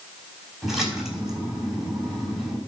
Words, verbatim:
(no speech)